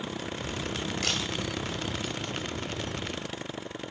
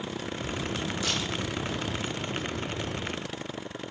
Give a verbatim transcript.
(no speech)